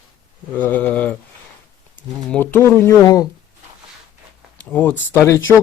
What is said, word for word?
Мотор у нього, от старичок.